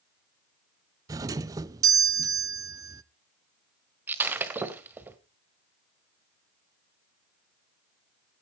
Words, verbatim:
(no speech)